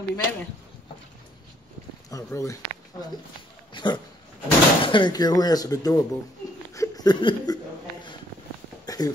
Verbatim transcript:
Be maybe. Oh, really? Uh, I didn't care who answered the door, boo.